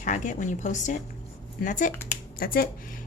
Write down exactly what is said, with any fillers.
tag it when you post it, and that's it. That's it.